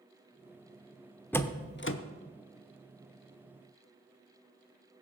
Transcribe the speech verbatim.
(no speech)